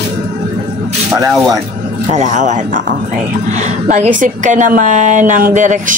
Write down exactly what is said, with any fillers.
Palawan. Palawan, oh, okay. Mag-isip ka naman ng direksyon